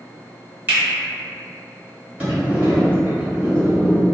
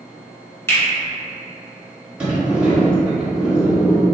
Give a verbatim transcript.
(no speech)